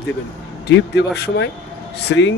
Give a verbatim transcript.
দেবেন। টিপ দেওয়ার সময় স্রিং